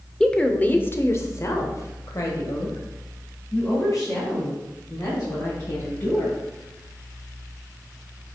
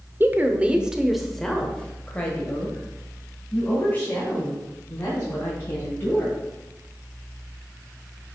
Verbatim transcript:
"Keep your leaves to yourself," cried the Oak. "You overshadow me, and that is what I can't endure."